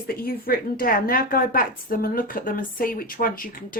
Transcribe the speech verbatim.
that you've written down. Now go back to them and look at them and see which ones you can do